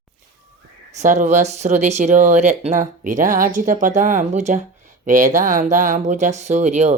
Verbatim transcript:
സർവശ്രുതിശിരോരത്ന വിരാജിത പദാംബുജ വേദാന്താംബുജ സൂര്യോ